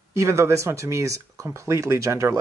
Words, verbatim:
even though this one to me is completely genderless.